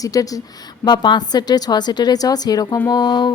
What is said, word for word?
সিটের বা পাঁচ সেটের ছ সেটের চাও সেরকমও